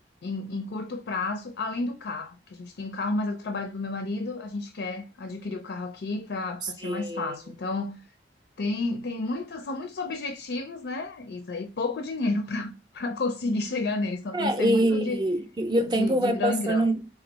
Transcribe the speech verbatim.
em, em curto prazo, além do carro. Que a gente tem um carro, mas é do trabalho do meu marido, a gente quer adquirir o carro aqui para ser mais fácil. Sim. Então, tem, tem muitas, são muitos objetivos, né? Isso aí, pouco dinheiro para conseguir chegar neles. Então, tem que É, ser muito de, e, e o tempo de, de vai grão em grão. passando